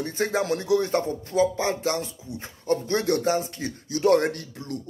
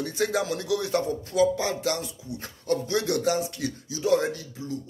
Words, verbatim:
You take that money, go waste that for proper dance school. Upgrade your dance skill. You don't already blow.